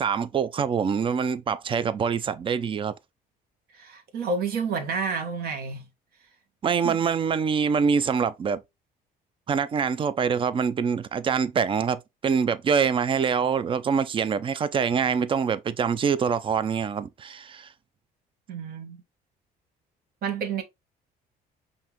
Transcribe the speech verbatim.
สามก๊กครับผมแล้วมันปรับใช้กับบริษัทได้ดีครับเราไม่ใช่หัวหน้าเอาไงไม่มันมันมันมีมันมีสำหรับแบบพนักงานทั่วไปเลยครับมันเป็นอาจารย์แป๋งครับเป็นแบบย่อยมาให้แล้วแล้วก็มาเขียนแบบให้เข้าใจง่ายไม่ต้องแบบไปจำชื่อตัวละครเนี่ยครับอืมมันเป็น